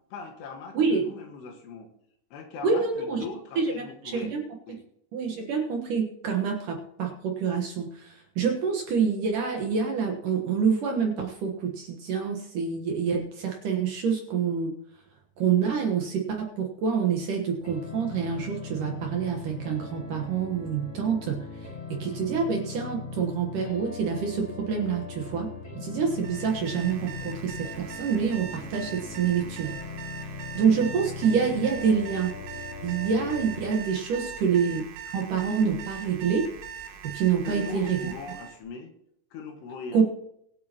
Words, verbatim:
Pas un karma que Oui. nous-mêmes nous assumons, un Oui, karma que non, non, j'ai d'autres compris, j'ai après bien, vont j'ai bien tolérer. compris. Oui, j'ai bien compris, karma par, par procuration. Je pense qu'il y a, il y a la- on, on le voit même parfois au quotidien, c'est, il y a il y a certaines choses qu'on qu'on a et on ne sait pas pourquoi, on essaye de comprendre et un jour tu vas parler avec un grand-parent ou une tante et qui te dit, ah ben tiens, ton grand-père ou autre, il avait ce problème-là, tu vois. Tu te dis, ah, c'est bizarre, j'ai jamais rencontré cette personne, mais on partage cette similitude. Donc je pense qu'il y a, il y a des liens. Il y a, il y a des choses que les grands-parents n'ont pas réglées ou qui n'ont pas Que été nous, nous réglées. pouvons assumer, que nous pouvons y répondre.